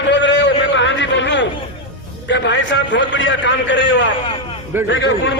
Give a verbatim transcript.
बोल रहे हो, मैं बहान जी बोलूं कि भाई साहब बहुत बढ़िया काम कर रहे हो आप।